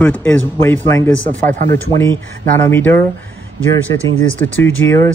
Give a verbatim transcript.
Its wavelength is five hundred twenty nanometer. Gear settings is the two gears.